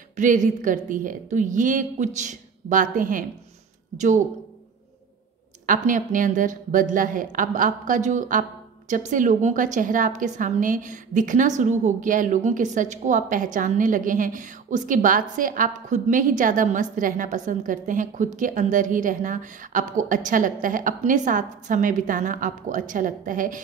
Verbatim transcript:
प्रेरित करती है। तो ये कुछ बातें हैं जो आपने अपने अंदर बदला है। अब आपका जो आप जब से लोगों का चेहरा आपके सामने दिखना शुरू हो गया है, लोगों के सच को आप पहचानने लगे हैं, उसके बाद से आप खुद में ही ज़्यादा मस्त रहना पसंद करते हैं। खुद के अंदर ही रहना आपको अच्छा लगता है, अपने साथ समय बिताना आपको अच्छा लगता है।